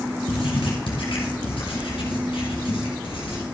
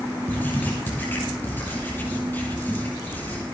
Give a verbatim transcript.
(no speech)